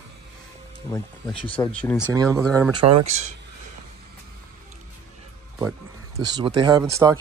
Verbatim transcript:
Like, like she said, she didn't see any other animatronics. But this is what they have in stock